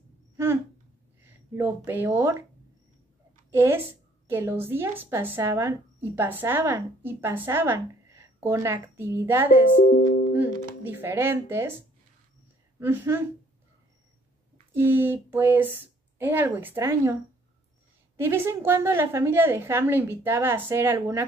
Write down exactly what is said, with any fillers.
Hmm. Lo peor es que los días pasaban y pasaban y pasaban con actividades mm, diferentes. Uh-huh. Y pues era algo extraño. De vez en cuando la familia de Ham lo invitaba a hacer alguna